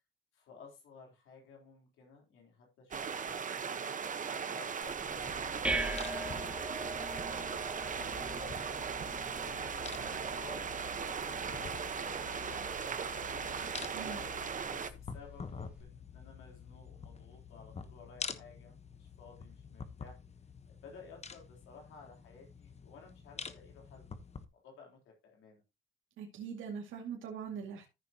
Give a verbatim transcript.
في أصغر حاجة ممكنة، يعني حتى شوف بسبب برضه إن أنا مزنوق ومضغوط وعلى طول ورايا حاجة، مش فاضي مش مرتاح، بدأ يأثر بصراحة على حياتي وأنا مش عارف ألاقي له حل. الموضوع بقى متعب بأمانة. أكيد أنا فاهمة طبعًا الاح